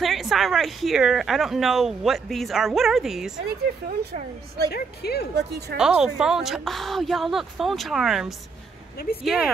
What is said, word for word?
Clearance sign right here. I don't know what these are. What are these? I think they're phone charms. Like they're cute. Lucky charms. Oh, phone charms. Oh, y'all look, phone charms. That'd be scary. Yeah.